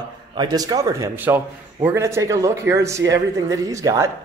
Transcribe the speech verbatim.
I discovered him. So we're going to take a look here and see everything that he's got.